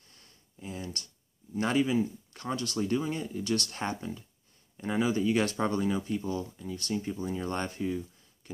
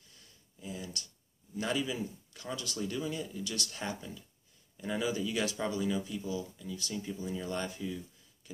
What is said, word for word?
and not even consciously doing it, it just happened. And I know that you guys probably know people, and you've seen people in your life who